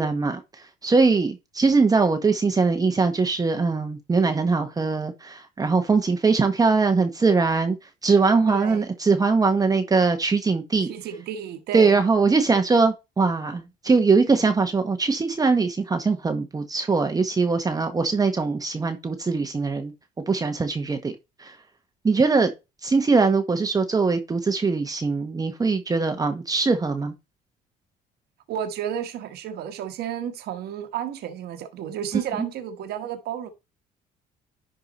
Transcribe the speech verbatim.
嘛。所以其实你知道我对新西兰的印象就是，嗯，牛奶很好喝，然后风景非常漂亮，很自然。指环王的那对，指环王的那个取景地，取景地，对，然对，后我就想说，哇，就有一个想法说，哦，去新西兰旅行好像很不错，尤其我想要，我是那种喜欢独自旅行的人，我不喜欢成群结队。你觉得新西兰如果是说作为独自去旅行，你会觉得嗯适合吗？我觉得是很适合的。首先从安全性的角度，就是新西兰嗯哼，这个国家它的包容